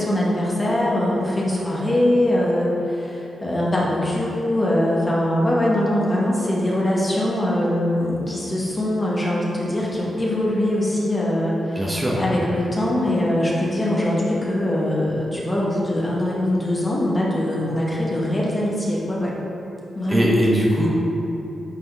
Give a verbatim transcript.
son anniversaire, on fait une soirée, heu, heu, un barbecue, heu, enfin, ouais, ouais, non, non, vraiment, c'est des relations, hem, qui se sont, heu, j'ai envie de te dire, qui ont évolué aussi, heu, Bien sûr. avec le temps et heu, je peux dire aujourd'hui que, heu, tu vois, au bout d'un an et demi, deux ans, on a de on a créé de réelles amitiés. Ouais, ouais, vraiment. Et et du coup